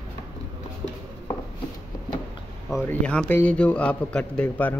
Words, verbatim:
और यहाँ पे ये जो आप कट देख पा रहे